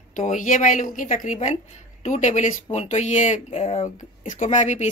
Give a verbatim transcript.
तो ये मैं लूँगी तकरीबन टू टेबल स्पून। तो ये इसको मैं अभी पीस